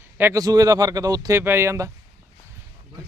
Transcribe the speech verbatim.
ਇੱਕ ਸੂਏ ਦਾ ਫਰਕ ਤਾਂ ਉੱਥੇ ਪੈ ਜਾਂਦਾ।